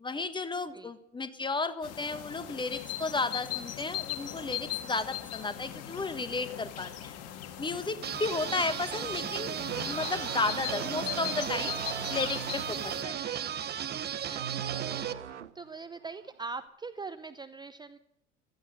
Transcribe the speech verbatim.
वहीं जो लोग जी। अ, मैच्योर होते हैं, वो लोग लिरिक्स को ज़्यादा सुनते हैं, उनको लिरिक्स ज़्यादा पसंद आता है क्योंकि वो रिलेट कर पाते हैं। म्यूज़िक भी होता है पसंद लेकिन मतलब ज़्यादातर most of the time lyrics पे फोकस करते हैं। तो मुझे बताइए कि आपके घर में जनरेशन